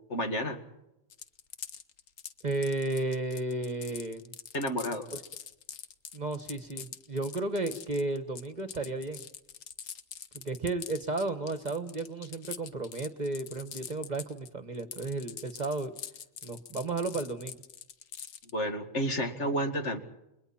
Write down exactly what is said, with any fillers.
o mañana, Eh, enamorado. pues, no, sí, sí. Yo creo que, que el domingo estaría bien. Porque es que el, el sábado, ¿no? El sábado es un día que uno siempre compromete. Por ejemplo, yo tengo planes con mi familia, entonces el, el sábado, no. Vamos a dejarlo para el domingo. Bueno, y sabes que aguanta también.